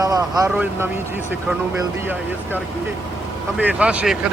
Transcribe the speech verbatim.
ਹਰ ਰੋਜ਼ ਨਵੀਂ ਚੀਜ਼ ਸਿੱਖਣ ਨੂੰ ਮਿਲਦੀ ਆ, ਇਸ ਕਰਕੇ ਹਮੇਸ਼ਾ ਸਿੱਖਦੇ